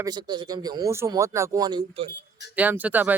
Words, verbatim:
આપી શકતા છો, કેમ કે હું શું મોતના કુવાની ઉપર તેમ છતાં ભાઈ